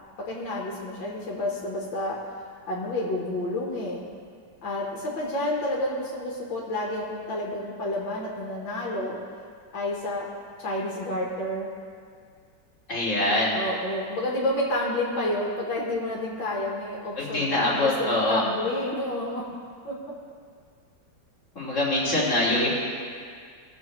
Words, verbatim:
Pagka hinagis mo siya, hindi siya basta-basta ano eh, gugulong eh. At isa pa dyan, talagang gusto-gusto ko at lagi akong talagang palaban at nananalo ay sa Chinese garter. Ayan. Oo. Baga di ba may tumbling pa yun? Pagka hindi mo natin kaya, may option. Pag tinaabot, oo. Tumbling, oo. Kumbaga minsan na yung